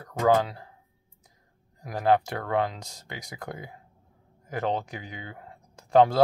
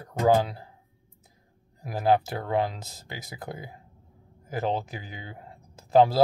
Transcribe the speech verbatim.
run, and then after it runs, basically, it'll give you the thumbs up.